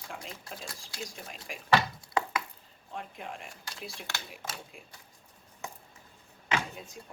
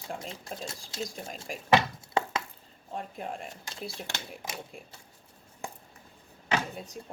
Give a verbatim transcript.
coming. What else? Please divine guide. और क्या आ रहा है? Please divine guide. Okay. Okay, let's see.